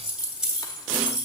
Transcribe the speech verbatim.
(no speech)